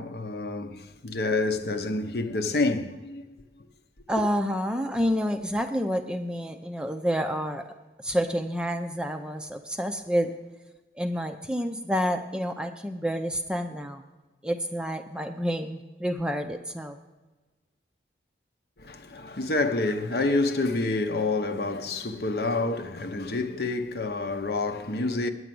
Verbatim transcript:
uh, just doesn't hit the same. Uh-huh. I know exactly what you mean. You know, there are certain hands that I was obsessed with in my teens that, you know, I can barely stand now. It's like my brain rewired itself. Exactly. I used to be all about super loud, energetic uh, rock music.